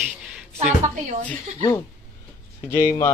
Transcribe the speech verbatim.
Tapak yun. Yun. Si Jayma.